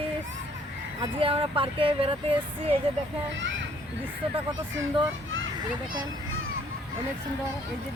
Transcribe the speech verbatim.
আজকে আমরা পার্কে বেড়াতে এসেছি। এই যে দেখেন দৃশ্যটা কত সুন্দর, এই যে দেখেন অনেক সুন্দর। এই যে